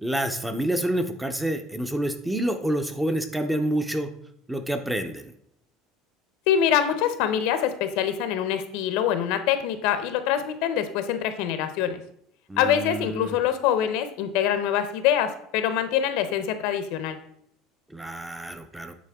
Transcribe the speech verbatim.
¿Las familias suelen enfocarse en un solo estilo o los jóvenes cambian mucho lo que aprenden? Sí, mira, muchas familias se especializan en un estilo o en una técnica y lo transmiten después entre generaciones. A veces incluso Mm, los jóvenes integran nuevas ideas, pero mantienen la esencia tradicional. claro, claro.